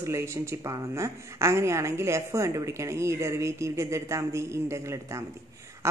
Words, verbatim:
Relationship ആണെന്ന്. അങ്ങനെയാണെങ്കിൽ F കണ്ടുപിടിക്കണമെങ്കിൽ ഈ ഡെറിവേറ്റീവിൻ്റെ എന്തെടുത്താൽ മതി, ഇൻ്റഗ്രൽ എടുത്താൽ മതി.